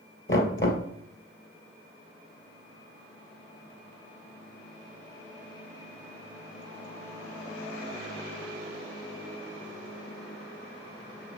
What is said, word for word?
(no speech)